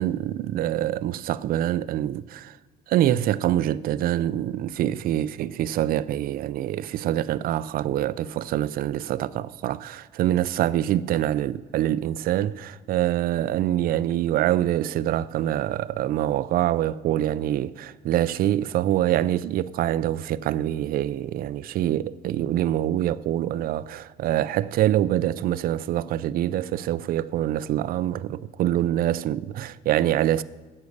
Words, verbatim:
مستقبلا أن أن يثق مجددا في في في في صديقه، يعني في صديق آخر، ويعطي فرصة مثلا لصداقة أخرى. فمن الصعب جدا على ال- على الإنسان آه، أن يعني يعاود استدراك ما ما وقع، ويقول يعني لا شيء. فهو يعني يبقى عنده في قلبه يعني شيء يؤلمه، يقول أنا آه، حتى لو بدأت مثلا صداقة جديدة فسوف يكون نفس الأمر، كل الناس يعني على